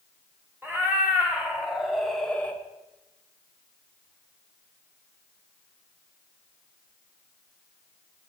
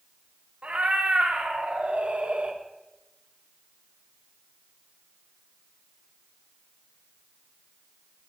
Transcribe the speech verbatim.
(no speech)